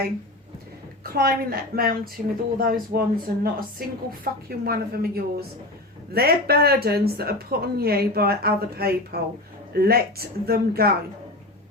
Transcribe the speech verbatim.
Climbing that mountain with all those wands and not a single fucking one of them are yours. They're burdens that are put on you by other people. Let them go.